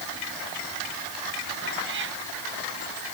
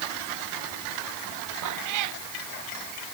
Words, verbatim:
(no speech)